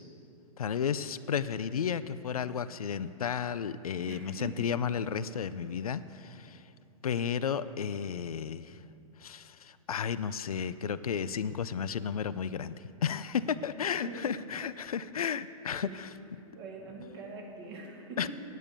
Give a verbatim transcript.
Tal vez preferiría que fuera algo accidental, eh, me sentiría mal el resto de mi vida, pero, eh, ay, no sé, creo que cinco se me hace un número muy grande. Bueno, cada quien.